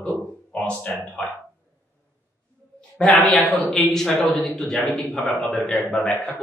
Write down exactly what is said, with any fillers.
Constant হয়। ভাই আমি এখন এই বিষয়টাও যদি একটু জ্যামিতিক ভাবে আপনাদেরকে একবার ব্যাখ্যা